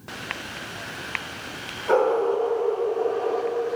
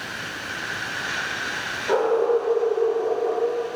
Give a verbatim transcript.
(no speech)